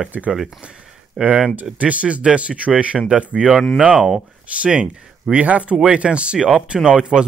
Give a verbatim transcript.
practically. And this is the situation that we are now seeing. We have to wait and see. Up to now, it was